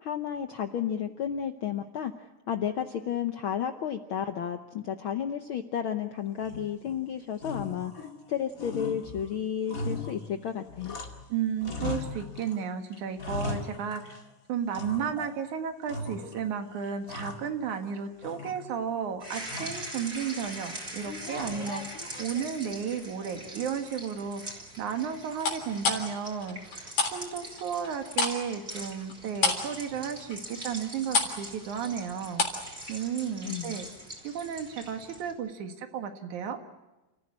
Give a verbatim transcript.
하나의 작은 일을 끝낼 때마다 '아 내가 지금 잘하고 있다. 나 진짜 잘 해낼 수 있다.'라는 감각이 생기셔서 아마 스트레스를 줄이실 수 있을 것 같아요. 음 그럴 수 있겠네요. 진짜 이걸 제가 좀 만만하게 생각할 수 있을 만큼 작은 단위로 쪼개서 아침, 점심, 저녁 이렇게 아니면 오늘, 내일, 모레 이런 식으로 나눠서 하게 된다면 좀 더 수월하게 좀 네 처리를 할 수 있겠다는 생각이 들기도 하네요. 음 네. 음. 이거는 제가 시도해 볼 수 있을 것 같은데요.